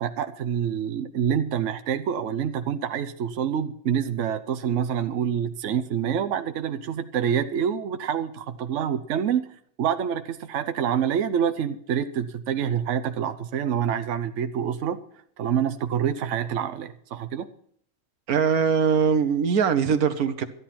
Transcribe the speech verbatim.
حققت ال- اللي انت محتاجه او اللي انت كنت عايز توصل له بنسبة تصل مثلا نقول تسعين في المية، وبعد كده بتشوف الترقيات ايه وبتحاول تخطط لها وتكمل. وبعد ما ركزت في حياتك العملية دلوقتي ابتديت تتجه لحياتك العاطفية، لو انا عايز اعمل بيت وأسرة طالما انا استقريت في حياتي العملية، صح كده؟ آم، يعني تقدر تقول كده.